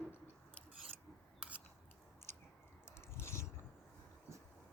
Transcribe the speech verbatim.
(no speech)